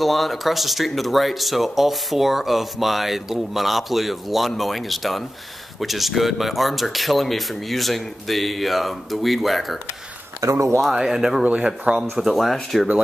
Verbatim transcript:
the lawn across the street and to the right, so all four of my little monopoly of lawn mowing is done, which is good. My arms are killing me from using the um, the weed whacker. I don't know why. I never really had problems with it last year, but